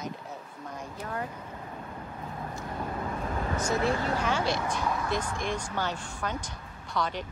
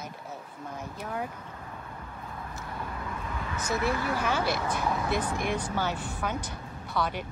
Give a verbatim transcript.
of my yard. So there you have it. This is my front potted